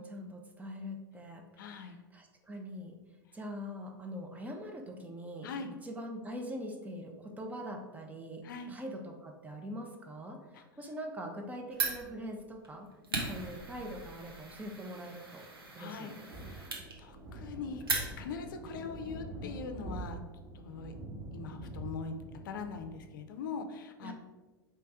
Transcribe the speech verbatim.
ちゃんと伝えるって、はい。確かに。じゃあ、あの、謝る時にはい。一番大事にしている言葉だったり、はい。態度とかってありますか？もしなんか具体的なフレーズとか、そういう態度があれば教えてもらえると嬉しはい。いです。特に必ずこれを言うっていうのは、ちょっと今ふと思い当たらないんですけれども、あ